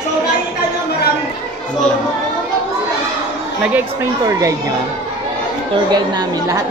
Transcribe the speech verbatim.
So, nakita nyo maraming... So, nag-explain tour guide nyo. Tour guide namin. Lahat